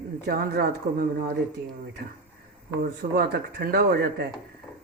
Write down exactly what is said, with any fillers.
चांद रात को मैं बना देती हूँ मीठा, और सुबह तक ठंडा हो जाता है